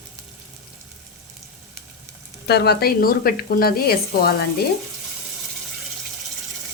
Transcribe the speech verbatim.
తర్వాత ఈ నూరు పెట్టుకున్నది వేసుకోవాలండి.